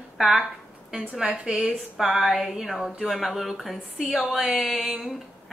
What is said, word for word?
back into my face by, you know, doing my little concealing